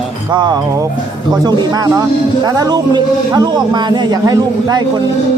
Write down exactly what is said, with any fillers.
ก็โอ้ก็โชคดีมากเนาะแล้วถ้าลูกถ้าลูกออกมาเนี่ยอยากให้ลูกได้คน